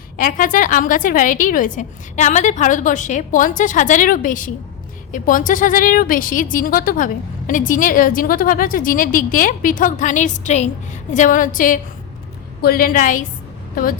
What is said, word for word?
এক হাজার আম গাছের ভ্যারাইটি রয়েছে। আমাদের ভারতবর্ষে পঞ্চাশ হাজারেরও বেশি এই পঞ্চাশ হাজারেরও বেশি জিনগতভাবে মানে জিনের জিনগতভাবে হচ্ছে জিনের দিক দিয়ে পৃথক ধানের স্ট্রেন, যেমন হচ্ছে গোল্ডেন রাইস, তারপর